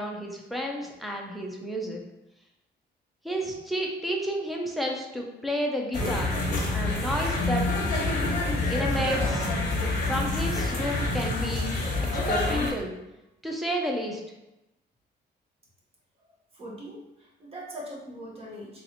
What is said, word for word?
around his friends and his music. He is che- teaching himself to play the guitar, and noise that emanates from his room can be experimental, to say the least. fourteen? That's such a pivotal age.